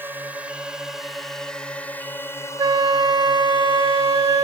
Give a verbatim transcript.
(no speech)